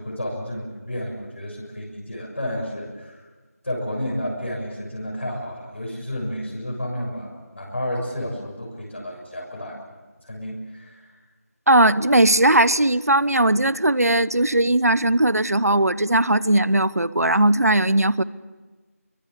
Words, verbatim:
会造成这种不便，我觉得是可以理解的。但是在国内的便利是真的太好了，尤其是美食这方面吧，哪怕二十四小时都可以找到一家不赖的餐厅。呃，美食还是一方面，我记得特别就是印象深刻的时候，我之前好几年没有回国，然后突然有一年回。